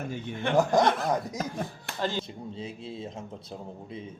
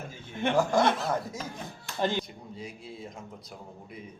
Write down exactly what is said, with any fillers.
얘기예요. 아니, 아니 지금 얘기한 것처럼 우리